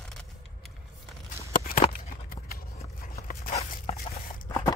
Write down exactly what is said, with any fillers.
(no speech)